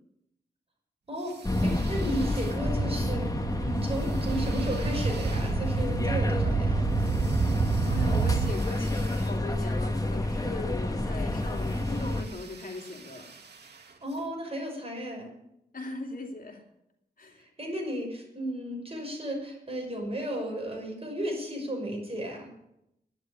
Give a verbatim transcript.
哦，哎，那你写歌就是从从什么时候开始的呀？就是在我我写歌其实好多年了，就是在上初中的时候就开始写歌了。哦，那很有才哎。谢谢。哎，那你嗯，就是呃，有没有呃一个乐器做媒介啊？